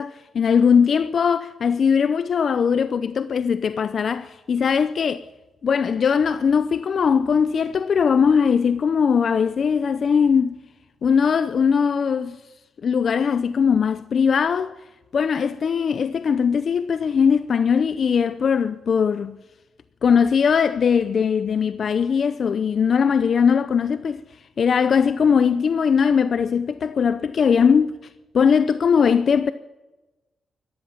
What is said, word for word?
en algún tiempo, así dure mucho o dure poquito, pues se te pasará. Y sabes que, bueno, yo no, no fui como a un concierto, pero vamos a decir como a veces hacen unos, unos lugares así como más privados. Bueno, este, este cantante sí, pues es en español y, y es por, por conocido de, de, de mi país y eso, y no la mayoría no lo conoce, pues era algo así como íntimo y no, y me pareció espectacular porque habían, ponle tú como veinte